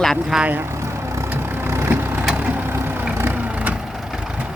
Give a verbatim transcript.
หลานชายครับ